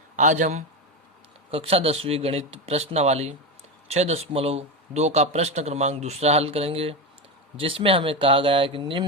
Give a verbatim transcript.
आज हम कक्षा दसवीं गणित प्रश्नावली छः दशमलव दो का प्रश्न क्रमांक दूसरा हल करेंगे, जिसमें हमें कहा गया है कि निम्न